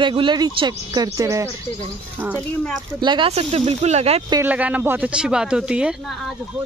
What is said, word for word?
Regularly check करते रहे। हाँ। चलिए मैं आपको लगा सकते, बिल्कुल लगाए। पेड़ लगाना बहुत अच्छी बात होती है। आज हो